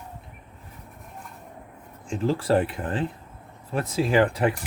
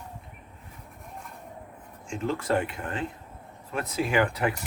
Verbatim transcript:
it looks okay. Let's see how it takes